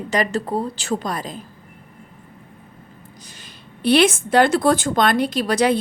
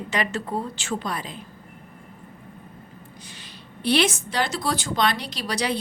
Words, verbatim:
दर्द को छुपा रहे हैं। ये इस दर्द को छुपाने की बजाय